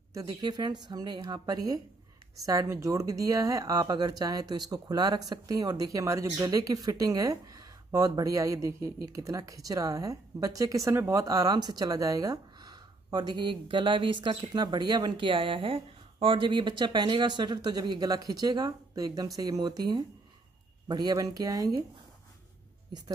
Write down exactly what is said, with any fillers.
तो देखिए फ्रेंड्स, हमने यहाँ पर ये साइड में जोड़ भी दिया है। आप अगर चाहें तो इसको खुला रख सकती हैं। और देखिए हमारे जो गले की फिटिंग है बहुत बढ़िया। ये देखिए ये कितना खिंच रहा है, बच्चे के सर में बहुत आराम से चला जाएगा। और देखिए ये गला भी इसका कितना बढ़िया बन के आया है। और जब ये बच्चा पहनेगा स्वेटर तो जब ये गला खींचेगा तो एकदम से ये मोती हैं बढ़िया बन के आएंगे। इस तरह